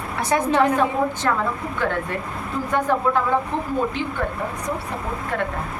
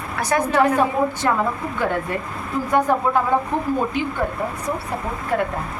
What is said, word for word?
अशाच नवीन सपोर्टची आम्हाला खूप गरज आहे. तुमचा सपोर्ट आम्हाला खूप मोटिव्ह करतं. सो सपोर्ट करत राहा.